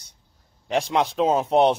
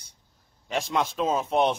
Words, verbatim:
That's my Storm Falls